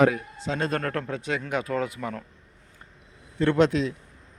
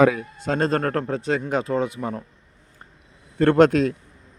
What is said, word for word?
వారి సన్నిధి ఉండటం ప్రత్యేకంగా చూడవచ్చు. మనం తిరుపతి